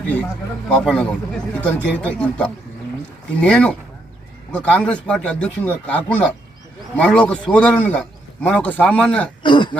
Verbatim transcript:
పాపన్నగౌడ్ ఇతని చరిత్ర ఇంత. నేను ఒక కాంగ్రెస్ పార్టీ అధ్యక్షునిగా కాకుండా మనలో ఒక సోదరునిగా, మన ఒక సామాన్య